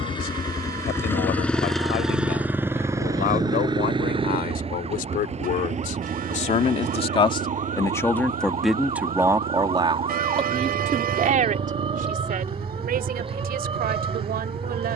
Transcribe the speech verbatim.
kept in order by tithing men, allowed no wandering eyes or whispered words. The sermon is discussed, and the children forbidden to romp or laugh. Help me to bear it, she said, raising a piteous cry to the one who alone